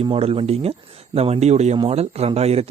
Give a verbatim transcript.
Model வண்டிங்க. இந்த வண்டியுடைய மாடல் ரெண்டாயிரத்தி